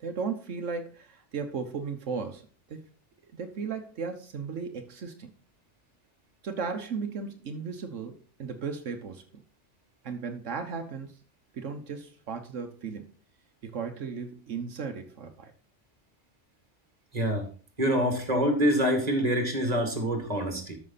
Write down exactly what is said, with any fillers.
They don't feel like they are performing for us. They, they feel like they are simply existing. So direction becomes invisible in the best way possible. And when that happens, we don't just watch the film, we quietly live inside it for a while. Yeah, you know, after all this, I feel direction is also about honesty.